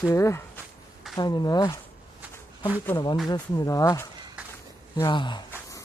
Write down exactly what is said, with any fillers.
쉽게 사장님은 삼십 분에 완주했습니다. 이야.